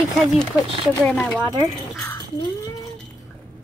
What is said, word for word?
Because you put sugar in my water.